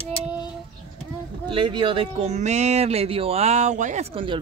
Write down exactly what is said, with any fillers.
Le dio de comer, le dio agua, ya escondió el